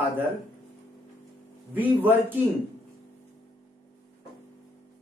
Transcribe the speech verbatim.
father be working